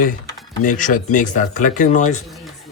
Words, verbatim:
Make sure it makes that clicking noise.